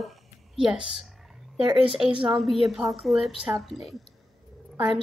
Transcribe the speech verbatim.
Yes, there is a zombie apocalypse happening. I'm